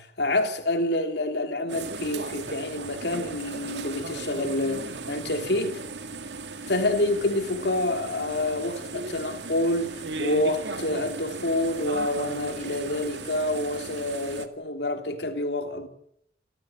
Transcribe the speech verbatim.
عكس ال- ال- ال- العمل في في في يعني المكان الذي تشتغل أنت فيه، فهذا يكلفك آه، وقت التنقل ووقت الدخول و- وما إلى ذلك، وسيقوم بربطك بوق-